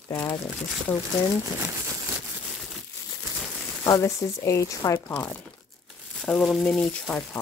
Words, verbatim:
bag I just opened. Oh, this is a tripod. A little mini tripod.